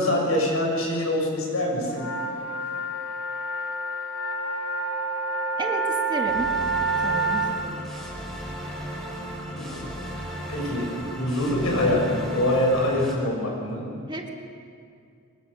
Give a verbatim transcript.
saat yaşayan bir şehir olsun ister misin? Evet, isterim. Peki, huzurlu bir hayat, doğaya daha yakın olmak mı? Hep